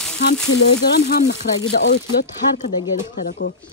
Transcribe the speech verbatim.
هم طلای دارن هم نخرگی ده آی طلا هر کده گه دختره کو